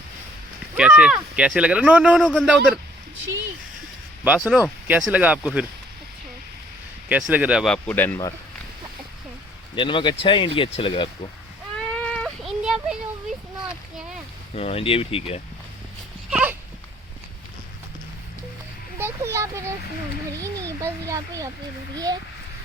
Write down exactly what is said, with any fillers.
कैसे कैसे लग रहा? नो नो नो गंदा उधर। बात सुनो, कैसे लगा आपको फिर? अच्छा। कैसे लग रहा है अब आपको डेनमार्क? अच्छा। डेनमार्क अच्छा है, इंडिया अच्छा लगा आपको? आ, इंडिया पे जो भी स्नो आती है। हाँ इंडिया भी ठीक है। देखो यहाँ पे स्नो भरी नहीं, बस यहाँ पे यहाँ पे भरी है।